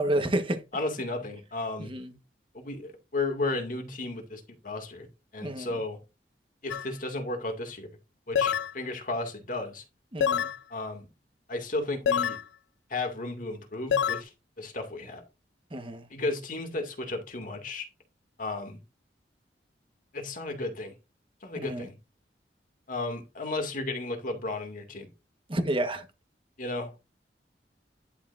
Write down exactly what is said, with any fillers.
Oh, really? Honestly, nothing. Um, mm-hmm. we we're we're a new team with this new roster, and mm-hmm. so if this doesn't work out this year, which fingers crossed it does, mm-hmm. um, I still think we have room to improve with the stuff we have. Mm-hmm. Because teams that switch up too much, um, it's not a good thing. It's not a good mm-hmm. thing. Um, unless you're getting like LeBron on your team. Yeah. You know?